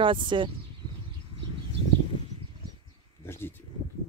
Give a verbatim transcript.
Подождите.